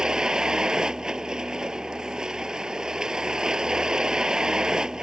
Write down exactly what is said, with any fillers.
(no speech)